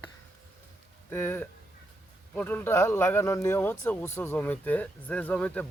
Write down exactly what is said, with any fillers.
পটলটা লাগানোর নিয়ম হচ্ছে উঁচু জমিতে, যে জমিতে